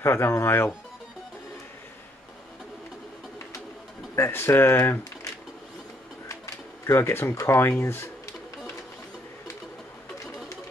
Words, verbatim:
Further down the aisle. Let's um, go and get some coins.